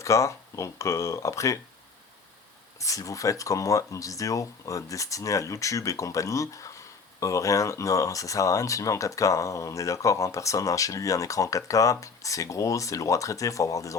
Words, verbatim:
cas. Donc euh, après, si vous faites comme moi une vidéo euh, destinée à YouTube et compagnie, euh, rien, non, ça sert à rien de filmer en quatre K, hein, on est d'accord, hein, personne n'a chez lui un écran en quatre K, c'est gros, c'est lourd à traiter, il faut avoir des